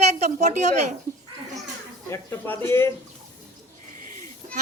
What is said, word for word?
একদম পটি হবে একটা পা দিয়ে